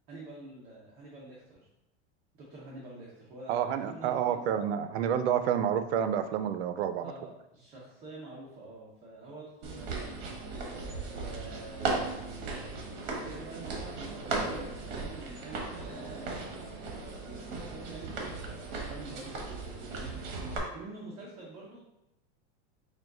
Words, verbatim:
هانيبال هانيبال ليكتر، دكتور هانيبال ليكتر هو اه هن... اه الممثل. هو فعلا هانيبال ده هو فعلا معروف فعلا بافلامه الرعب على طول. اه الشخصية معروفة، اه فهو دكتور هانيبال. آه الفكرة بقى ان هو بيقرر يعمل يعمل آه يعمل يعمل فيلم هاري بوتر، تمام. في منه مسلسل برضو